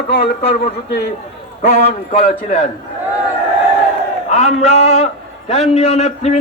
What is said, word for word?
কর্মসূচি গ্রহণ করেছিলেন। আমরা কেন্দ্রীয় নেতৃবৃন্দ